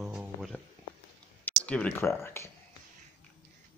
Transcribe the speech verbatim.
what it, let's give it a crack.